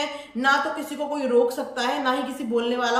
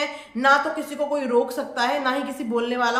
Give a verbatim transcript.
ना तो किसी को कोई रोक सकता है, ना ही किसी बोलने वाला